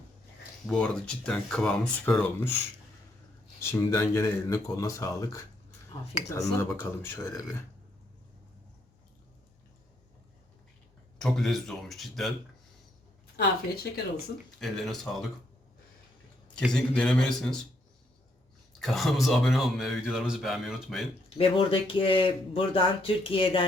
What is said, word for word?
Bu arada cidden kıvamı süper olmuş. Şimdiden gene eline koluna sağlık. Afiyet olsun. Tadına da bakalım şöyle bir. Çok lezzetli olmuş cidden. Afiyet şeker olsun. Ellerine sağlık. Kesinlikle denemelisiniz. Kanalımıza abone olmayı, videolarımızı beğenmeyi unutmayın. Ve buradaki buradan Türkiye'den